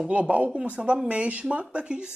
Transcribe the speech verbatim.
global como sendo a mesma daqui de